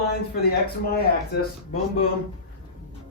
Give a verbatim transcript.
lines for the X and Y axis. Boom, boom.